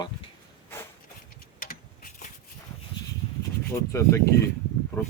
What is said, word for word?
Оце такі